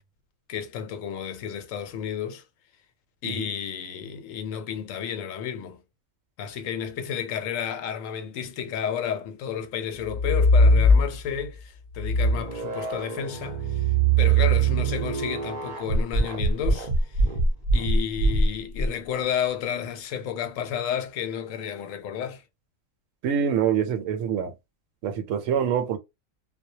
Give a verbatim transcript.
que es tanto como decir de Estados Unidos, Ujú. y, y no pinta bien ahora mismo. Así que hay una especie de carrera armamentística ahora en todos los países europeos para rearmarse, dedicar más presupuesto a defensa, pero claro, eso no se consigue tampoco en un año ni en dos. Y, y recuerda otras épocas pasadas que no querríamos recordar. Sí, no, y esa, esa es la, la situación, ¿no?